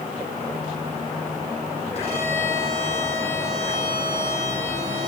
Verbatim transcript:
(no speech)